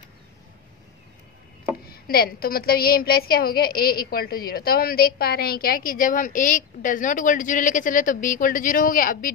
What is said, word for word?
Then तो मतलब ये इम्प्लाइज क्या हो गया, ए इक्वल टू जीरो। तो हम देख पा रहे हैं क्या कि जब हम ए does not equal to zero लेके चले तो बी इक्वल टू जीरो हो गया। अब बी